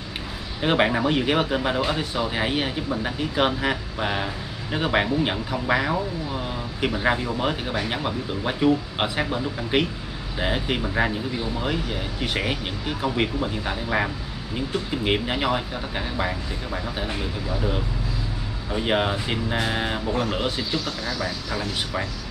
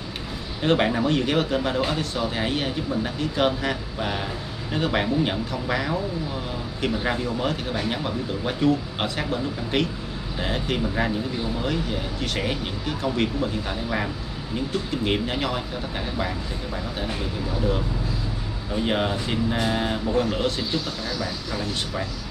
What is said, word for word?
Nếu các bạn nào mới vừa ghé vào kênh Bado Official thì hãy giúp mình đăng ký kênh ha. Và nếu các bạn muốn nhận thông báo khi mình ra video mới thì các bạn nhấn vào biểu tượng quả chuông ở sát bên nút đăng ký, để khi mình ra những cái video mới về chia sẻ những cái công việc của mình hiện tại đang làm, những chút kinh nghiệm nhỏ nhoi cho tất cả các bạn, thì các bạn có thể làm được theo dõi được. Rồi bây giờ xin một lần nữa xin chúc tất cả các bạn thật là nhiều sức khỏe.